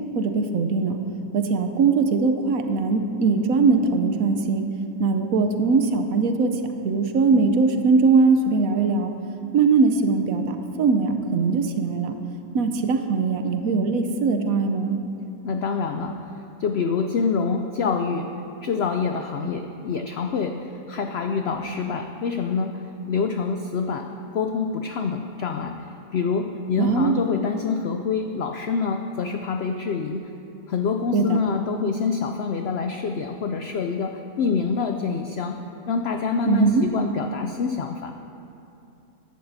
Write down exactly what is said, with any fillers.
或者被否定了。而且啊，工作节奏快，难以专门讨论创新。那如果从小环节做起啊，比如说每周十分钟啊，随便聊一聊，慢慢的习惯表达，氛围啊可能就起来了。那其他行业啊也会有类似的障碍吗？那当然了，就比如金融、教育、制造业的行业也常会害怕遇到失败，为什么呢？流程死板、沟通不畅等障碍。比如银行就会担心合规，老师呢则是怕被质疑。很多公司呢都会先小范围的来试点，或者设一个匿名的建议箱，让大家慢慢习惯表达新想法。